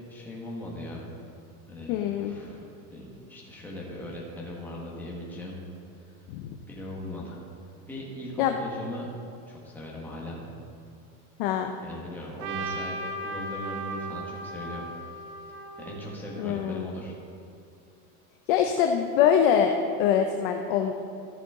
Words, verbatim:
şeyim olmadı ya. Hani Hımm. e, işte şöyle bir öğretmenim vardı diyebileceğim biri olmadı. Bir ilkokul Ya hocamı çok severim hala. Ha. Yani bilmiyorum. Onu mesela yolda gördüğümde falan çok seviniyorum. Ya en çok sevdiğim öğretmenim Hımm. odur. Ya, işte, böyle öğretmen ol